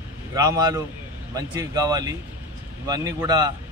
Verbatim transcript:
గ్రామాలు మంచిగా కావాలి, ఇవన్నీ కూడా